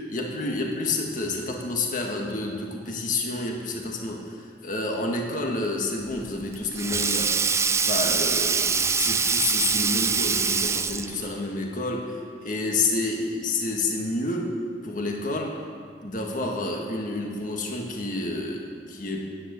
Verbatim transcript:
Il n'y a plus, il y a plus cette, cette atmosphère de, de compétition, il n'y a plus cette atmosphère. Euh, en école, c'est bon, vous avez tous le même. Enfin, c'est tous aussi le même chose, vous êtes tous à la même école. Et c'est, c'est, c'est mieux pour l'école d'avoir une, une promotion qui, qui est